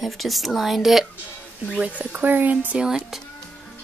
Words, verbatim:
I've just lined it with Aquarium sealant